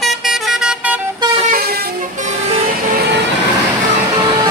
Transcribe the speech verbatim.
(no speech)